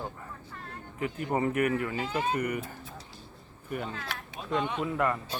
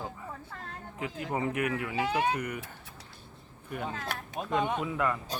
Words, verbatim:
จุดที่ผมยืนอยู่นี้ก็คือเขื่อนเขื่อนขุนด่านปรา